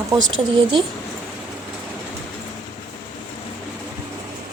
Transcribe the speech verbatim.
কাগজটা দিয়ে দিই।